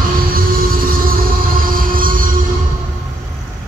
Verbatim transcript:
(no speech)